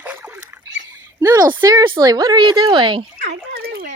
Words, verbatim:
Noodle, seriously, what are you doing? I got it wet.